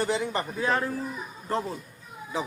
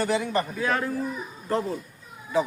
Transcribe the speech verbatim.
bearing bakal bearing double